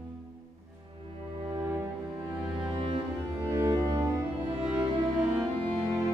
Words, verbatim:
(no speech)